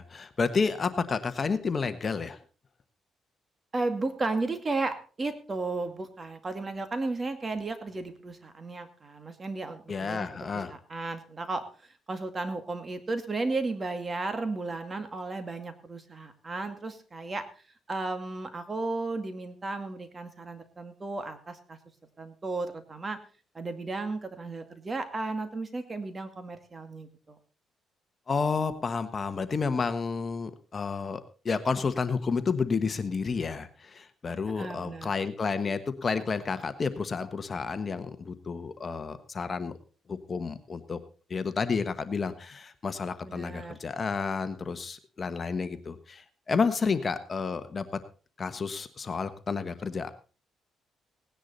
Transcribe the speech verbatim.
Berarti apa Kak, Kakak ini tim legal ya? Eee, bukan, jadi kayak itu, bukan. Kalau tim legal kan misalnya kayak dia kerja di perusahaannya kan, maksudnya dia bekerja di Ya, suatu heeh. perusahaan. Sementara kalau konsultan hukum itu sebenarnya dia dibayar bulanan oleh banyak perusahaan, terus kayak, mmm, aku diminta memberikan saran tertentu atas kasus tertentu, terutama pada bidang ketenagakerjaan atau misalnya kayak bidang komersialnya gitu. Oh, paham paham. Berarti memang, eee, ya konsultan hukum itu berdiri sendiri ya? Baru, Heeh, eee, bener. klien-kliennya itu klien-klien Kakak tuh ya perusahaan-perusahaan yang butuh, eee, saran hukum untuk ya itu tadi ya Kakak bilang, masalah Bener. ketenagakerjaan, terus lain-lainnya gitu. Emang sering Kak, eee, dapat kasus soal ketenagakerjaan?